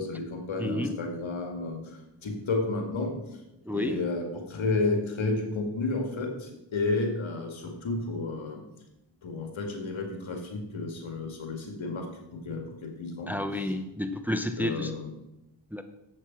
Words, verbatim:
C'est des campagnes Mmh mh. Instagram, heu, TikTok maintenant et Oui. heu, pour créer créer du contenu, en fait et heu, surtout pour, heu, pour, en fait, générer du trafic, heu, sur le sur le site des marques pour que pour qu'elles puissent vendre Ah oui, des donc publicités de ce heu type-là.